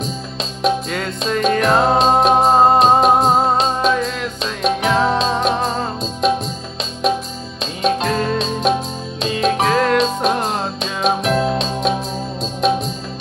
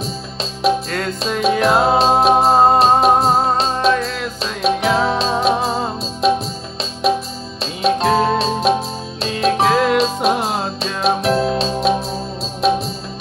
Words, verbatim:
యేసయ్యా యేసయ్యా నీకే నీకే సాధ్యము